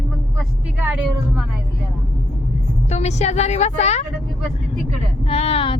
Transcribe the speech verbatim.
मग बसती गाडीवरच म्हणायचं त्याला, तुम्ही शेजारी बसा, मी बसते तिकडं. हा